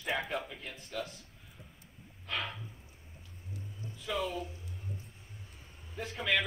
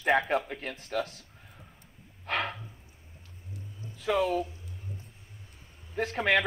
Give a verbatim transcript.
stack up against us. So this commander